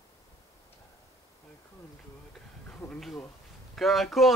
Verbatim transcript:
Racconto, racconto, racconto.